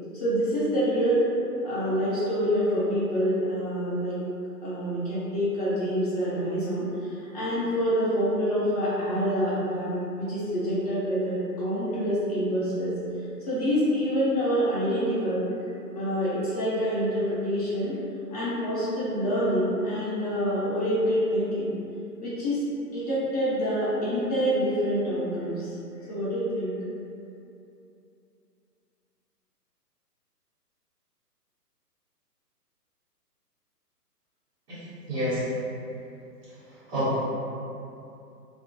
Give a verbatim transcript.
So this is the real uh, life story of a people, uh, like uh, we can take uh, James uh, Dyson, and for the founder of uh, Ara Bank, which is rejected by the countless investors. So these events are identical. Uh, it's like a interpretation and positive learning and uh, oriented thinking, which is detected the entire different outcomes. So what do you think? Yes. Okay.